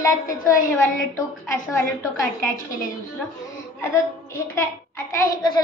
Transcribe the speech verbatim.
त्याचं हे वालं टोक असं वालं टोक अटॅच केलंय दुसरं. आता हे काय आता हे कसं